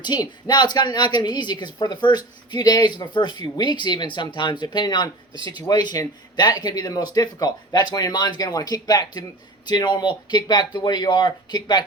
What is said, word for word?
routine. Now, it's kind of not going to be easy because for the first few days or the first few weeks even sometimes, depending on the situation, that can be the most difficult. That's when your mind's going to want to kick back to, to normal, kick back to where you are, kick back